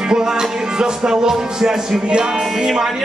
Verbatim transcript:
Плане за столом вся семья. Внимание!